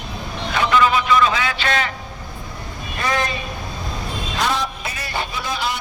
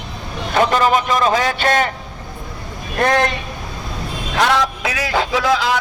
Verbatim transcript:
সতেরো বছর হয়েছে এই খারাপ জিনিসগুলো আর